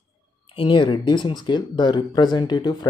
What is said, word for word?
In a reducing scale, the representative